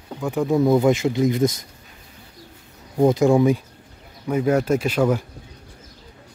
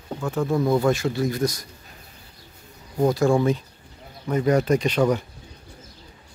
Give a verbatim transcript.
but I don't know if I should leave this water on me. Maybe I'll take a shower.